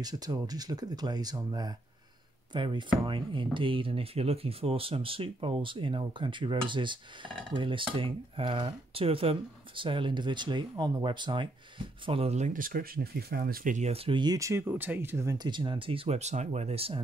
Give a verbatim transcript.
at all. Just look at the glaze on there. Very fine indeed. And if you're looking for some soup bowls in Old Country Roses, we're listing uh, two of them for sale individually on the website. Follow the link description if you found this video through YouTube. It will take you to the Vintage and Antiques website where this and